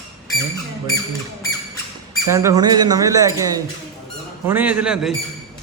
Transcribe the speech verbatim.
ਬੜੇ ਸੈਂਡਲ ਹੁਣੇ ਜੇ ਨਵੇਂ ਲੈ ਕੇ ਆਏ ਹੁਣੇ ਅਜ ਲਿਆਂਦੇ